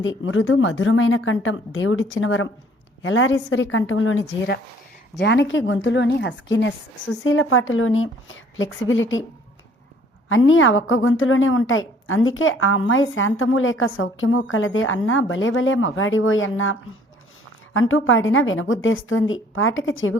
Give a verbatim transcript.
మృదు మధురమైన కంఠం దేవుడిచ్చిన వరం. ఎల్లారీశ్వరి కంఠంలోని జీర, జానకి గొంతులోని హస్కీనెస్, సుశీల పాటలోని ఫ్లెక్సిబిలిటీ అన్నీ ఆ ఒక్క గొంతులోనే ఉంటాయి. అందుకే ఆ అమ్మాయి శాంతము లేక సౌఖ్యము కలదే అన్నా భలే భలే మగాడివోయ్ అన్నా అంటూ పాడినా వినబుద్ధేస్తుంది. పాటకి చెవి